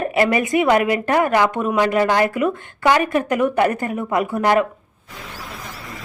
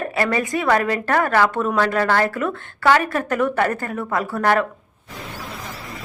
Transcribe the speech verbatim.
MLC వారి వెంట రాపూరు మండల నాయకులు, కార్యకర్తలు తదితరులు పాల్గొన్నారు.